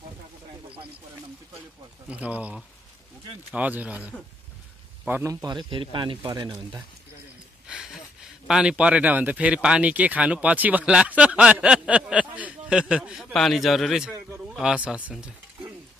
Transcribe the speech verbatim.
हजुर हजुर पर्नु पनि पर्यो फेरि पानी परेन भने त पानी परेन भने त फेरि पानी के खानु पछि होला पानी जरुरी छ हस् हस् हुन्छ